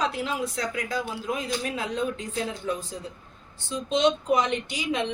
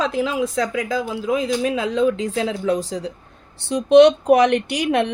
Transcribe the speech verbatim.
பார்த்தீங்கன்னா உங்களுக்கு செப்பரேட்டாக வந்துடும். இதுவுமே நல்ல ஒரு டிசைனர் ப்ளவுஸ். இது சூப்பர் குவாலிட்டி, நல்ல